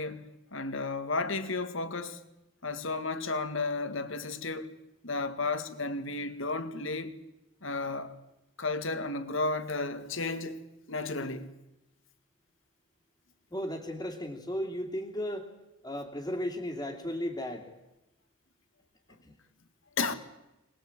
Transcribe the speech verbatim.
And uh, what if you focus uh, so much on uh, the persistive, the past, then we don't live uh, culture and grow at uh, change naturally. Oh, that's interesting. So you think uh, uh, preservation is actually bad?